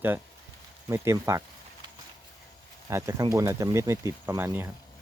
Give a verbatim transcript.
จะไม่เต็มฝักอาจจะข้างบนอาจจะเม็ดไม่ติดประมาณนี้ครับ